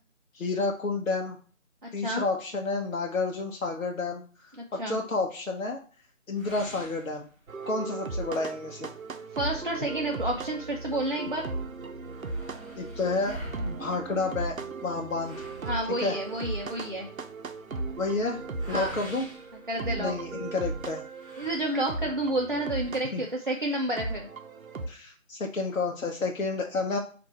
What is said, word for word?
Hirakud dam, अच्छा तीसरा option है नागार्जुन सागर डैम, और अच्छा चौथा ऑप्शन है इंदिरा सागर डैम। कौन सा सबसे बड़ा है इनमें से? फर्स्ट और सेकंड ऑप्शंस फिर से बोलना एक बार। एक तो है भाखड़ा बांध, हाँ वही है वही है वही है वही है लॉक कर दूं? कर दे लॉक। नहीं, इनकरेक्ट है। इसे जब लॉक कर दूं बोलता है ना तो इनकरेक्ट ही होता है। सेकंड नंबर है फिर। सेकंड कौन सा है? सेकंड मैं